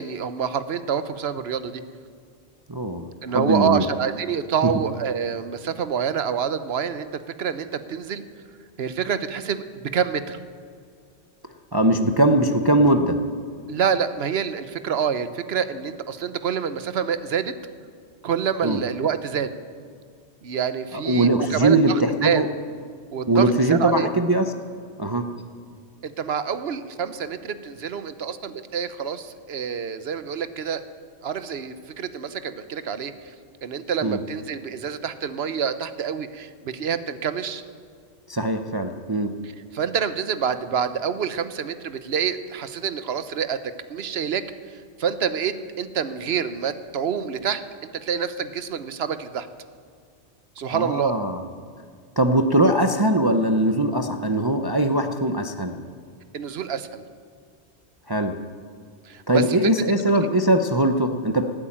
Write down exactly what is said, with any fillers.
هم حرفيا توفوا بسبب الرياضه دي، اوه ان هو اه عشان حبيبي. عايزين يقطعوا آه، مسافه معينه او عدد معين. انت الفكره ان انت بتنزل، هي الفكره بتتحسب بكام متر. اه مش بكم مش بكم مده. لا لا، ما هي الفكره اه هي الفكره ان انت اصلا انت كل ما المسافه ما- زادت كل ما ال- امم الوقت زاد. يعني في وكمان والاكسجين اللي الضغط زاد، بتحتاجه، والضغط والاكسجين زاد طبعا اكيد عليك. بيأثر. اها. انت مع اول خمسة متر بتنزلهم انت اصلا بتلاقي خلاص، آه، زي ما بيقول لك كده. عارف زي فكره المثل كان بيحكي لك عليه، ان انت لما امم بتنزل بازازه تحت الميه تحت قوي بتلاقيها بتنكمش. صحيح فعلا. امم فانت لما بتنزل بعد بعد اول خمسة متر بتلاقي حسيت ان خلاص رئتك مش شايلاك. فانت بقيت انت من غير ما تعوم لتحت انت تلاقي نفسك جسمك بيسحبك لتحت. سبحان الله. اه طب والطلوع اسهل ولا النزول اصعب؟ ان هو اي واحد فيهم اسهل؟ النزول اسهل. حلو. طيب بس ايه ايه الفكره إيه ان انت سبب ايه سبب سهولته؟ انت